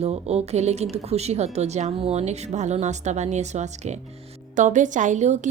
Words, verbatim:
ও খেলে কিন্তু খুশি হতো যে আম্মু অনেক ভালো নাস্তা বানিয়েছো আজকে। তবে চাইলেও